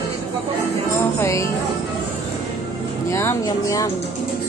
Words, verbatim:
Okay. Yum, yum, yum.